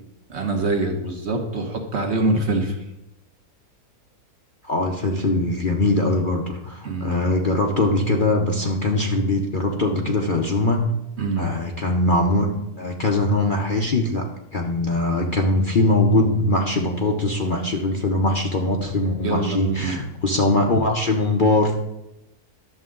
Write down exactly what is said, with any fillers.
انا زيك بالظبط، وحط عليهم الفلفل. اه الفلفل جميل قوي برضو. مم. آه جربته قبل كده بس ما كانش في البيت، جربته قبل كده في عزومة. مم. آه كان معمول آه كذا نوع محاشي، لا كان آه كان في موجود محشي بطاطس ومحشي فلفل ومحشي طماطم يلا ومحشي بينا. كوسة ومحشي ممبار.